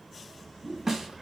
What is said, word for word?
(no speech)